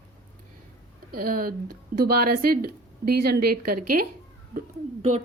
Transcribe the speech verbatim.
दोबारा से डीजनरेट करके डॉट